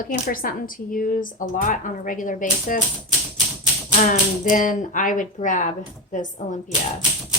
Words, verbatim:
looking for something to use a lot on a regular basis, um, then I would grab this Olympia